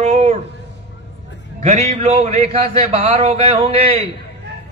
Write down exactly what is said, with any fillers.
करोड़ गरीब लोग रेखा से बाहर हो गए होंगे।